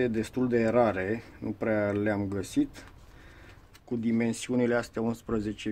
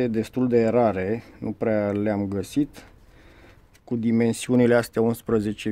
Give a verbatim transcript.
Destul de rare, nu prea le-am găsit, cu dimensiunile astea unsprezece